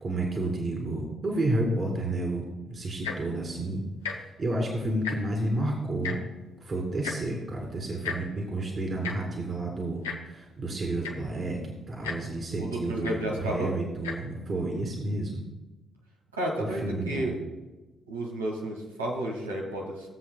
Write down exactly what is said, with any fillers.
Como é que eu digo? Eu vi Harry Potter, né? Eu assisti todo assim. Eu acho que o filme que mais me marcou foi o terceiro, cara. O terceiro foi muito bem construído, a narrativa lá do, do Sirius Black e tal, e ser O do tio Cruz do Vai Ter as Harry e tudo. Foi esse mesmo. Cara, tá O vendo filme bom. que os meus filmes favoritos de Harry Potter